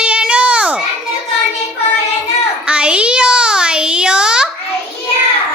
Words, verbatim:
అయ్యో అయ్యో